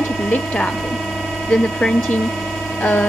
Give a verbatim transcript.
lift up, then the printing uh,